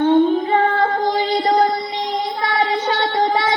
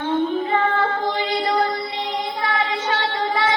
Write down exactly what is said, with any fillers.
আমরা